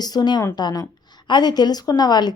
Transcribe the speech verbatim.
ఇస్తూనే ఉంటాను. అది తెలుసుకున్న వాళ్ళకి